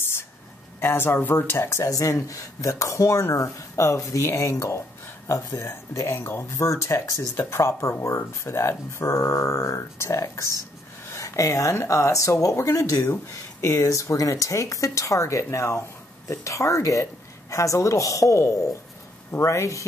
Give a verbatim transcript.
as our vertex, as in the corner of the angle. Of the, the angle. Vertex is the proper word for that. Vertex. And uh, so what we're going to do is we're going to take the target now. The target has a little hole right here.